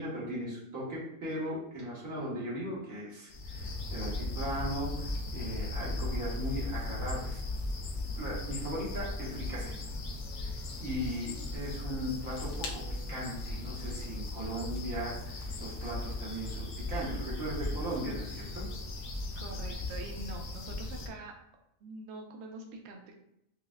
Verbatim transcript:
pero tiene su toque, pero en la zona donde yo vivo, que es el altiplano, eh, hay comidas muy agradables. La, mi favorita es fricasé, y es un plato poco picante. No sé si en Colombia los platos también son picantes, porque tú eres de Colombia, ¿no es cierto? Correcto, y no, nosotros acá no comemos picante.